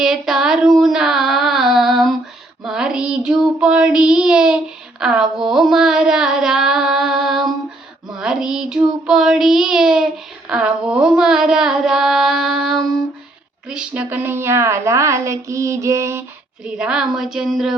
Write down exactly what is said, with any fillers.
તારું નામ, મારી ઝૂંપડીએ આવો મારા રામ, મારી ઝૂંપડીએ આવો મારા રામ। કૃષ્ણ કનૈયા લાલ કી જય, શ્રી રામચંદ્ર